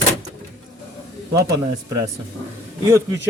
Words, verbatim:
клапана еспресо. І відключаємо.